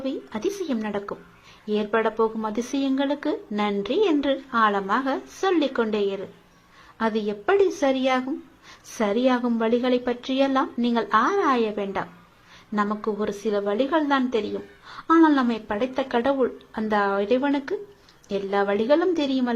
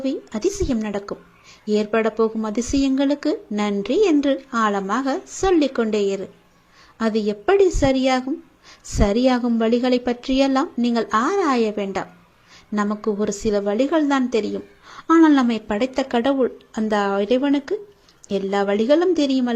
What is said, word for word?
அதிசயம் நடக்கும். ஏற்பட போகும் அதிசயங்களுக்கு நன்றி என்று ஆழமாக சொல்லிக்கொண்டே இரு. அது எப்படி சரியாகும்? சரியாகும் வழிகளை பற்றியெல்லாம் நீங்கள் ஆராய வேண்டாம். நமக்கு ஒரு சில வழிகள் தான் தெரியும். ஆனால் நம்மை படைத்த கடவுள், அந்த இறைவனுக்கு எல்லா வழிகளும் தெரியும்.